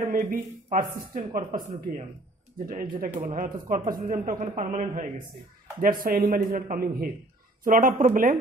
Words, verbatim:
may be persistent corpus luteum যেটা যেটাকে বলা হয় অর্থাৎ corpus luteum টা ওখানে পার্মানেন্ট হয়ে গেছে, that's why animal is not coming here. So lot of problem